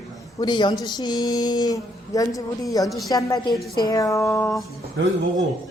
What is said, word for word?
우리 연주씨, 연주, 우리 연주씨 한마디 해주세요. 여기 보고.